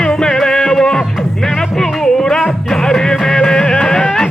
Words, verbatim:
மேலே